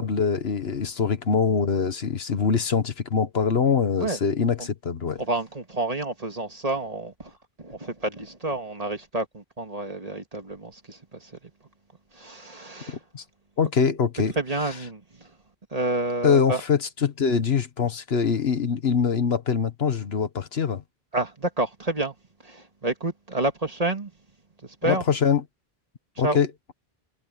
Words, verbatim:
et- historiquement, euh, si, si vous voulez scientifiquement parlant, euh, Ouais. c'est On, inacceptable. Ouais. enfin, on ne comprend rien en faisant ça, on ne fait pas de l'histoire, on n'arrive pas à comprendre euh, véritablement ce qui s'est passé à l'époque, quoi. Ok, ok. Mais très bien, Amine. Euh, Euh, en bah, fait, tout est dit. Je pense qu'il il, il me- il m'appelle maintenant. Je dois partir. ah, d'accord, très bien. Bah écoute, à la prochaine, À la j'espère. prochaine. Ok. Ciao.